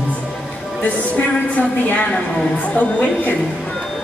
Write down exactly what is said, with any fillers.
The spirits of the animals awaken